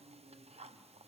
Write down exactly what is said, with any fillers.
(no speech)